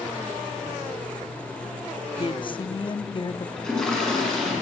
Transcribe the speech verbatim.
It's